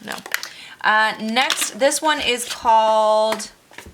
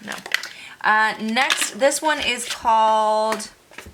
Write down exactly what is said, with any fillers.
No. Uh, next, this one is called